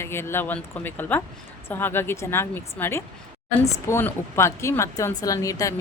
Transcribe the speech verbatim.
ಎಲ್ಲ ಹೊಂದ್ಕೊಬೇಕಲ್ವ. ಸೊ ಹಾಗಾಗಿ ಚೆನ್ನಾಗಿ ಮಿಕ್ಸ್ ಮಾಡಿ ಒಂದು ಸ್ಪೂನ್ ಉಪ್ಪು ಹಾಕಿ ಮತ್ತೆ ಒಂದು ಸಲ ನೀಟಾಗಿ